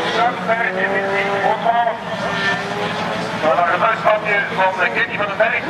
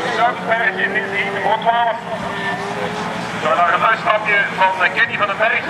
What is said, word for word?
Bergje is in Otwaalf. Dan naar de buitenstapje van Kenny van den Berg.